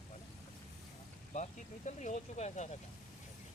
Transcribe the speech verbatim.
बातचीत नहीं चल रही, हो चुका है सारा काम।